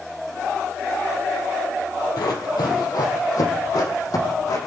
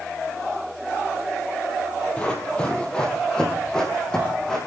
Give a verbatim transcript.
(no speech)